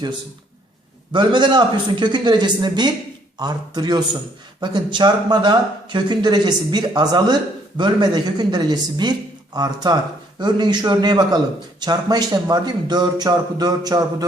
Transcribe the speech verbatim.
diyorsun. Bölmede ne yapıyorsun? Kökün derecesini bir arttırıyorsun. Bakın çarpmada kökün derecesi bir azalır. Bölmede kökün derecesi bir artar. Örneğin şu örneğe bakalım. Çarpma işlemi var değil mi? dört çarpı dört çarpı dört.